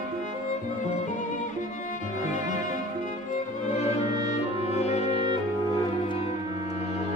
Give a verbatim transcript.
(no speech)